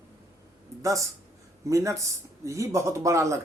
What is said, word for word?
दस मिनट ही बहुत बड़ा लगता है।